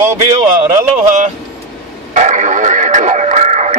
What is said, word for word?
Mobile out. Aloha.